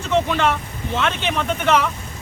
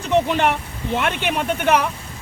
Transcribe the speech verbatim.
పట్టించుకోకుండా వారికే మద్దతుగా